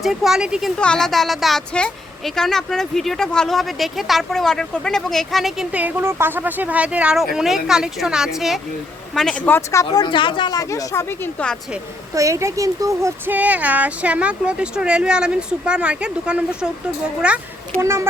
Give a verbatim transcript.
যে কোয়ালিটি কিন্তু আলাদা আলাদা আছে, এই কারণে আপনারা ভিডিওটা ভালোভাবে দেখে তারপরে অর্ডার করবেন। এবং এখানে কিন্তু এগুলোর পাশাপাশি ভাইদের আরও অনেক কালেকশন আছে, মানে গজ কাপড় যা যা লাগে সবই কিন্তু আছে। তো এইটা কিন্তু হচ্ছে শ্যামা ক্লথ স্টোর, রেলওয়ে আলামিন সুপার মার্কেট, দোকান নম্বর সত্তর, বগুড়া। Phone number